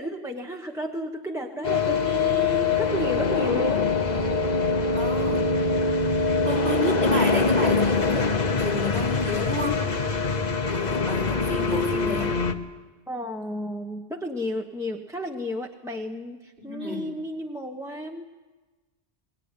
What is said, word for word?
Thử được bài nhạc đó, thật ra tôi tôi cái đợt đó là tôi nghe rất nhiều rất nhiều luôn. Ờ, tôi tôi biết cái bài đấy, cái bài đầu tiên là từ người ta nhớ luôn. Bài nhạc phim của phim đấy. Ờ, rất là nhiều nhiều khá là nhiều ấy. Bài Ừ. Minimal One